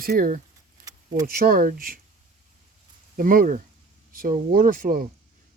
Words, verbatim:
here will charge the motor. So water flow.